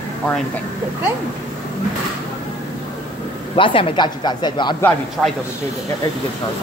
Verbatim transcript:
or anything. Good thing. Last time I got you guys said, well, I'm glad we tried those two.